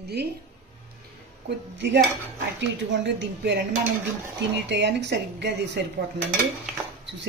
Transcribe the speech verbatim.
ఇది కొద్దిగా అటు ఇటుగా దింపారండి. మనం తినే టయానికి సరిగ్గా అది సరిపోతుందండి. చూసే